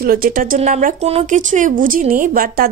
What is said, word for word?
ছিল, যেটার জন্য আমরা কোনো কিছুই বুঝিনি, বাট